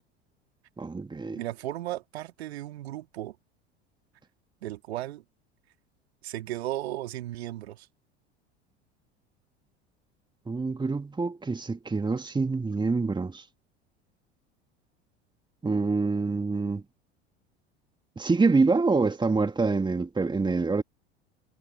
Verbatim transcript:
Ok. Mira, forma parte de un grupo del cual se quedó sin miembros. Un grupo que se quedó sin miembros. Mm, ¿Sigue viva o está muerta en el, per- en el...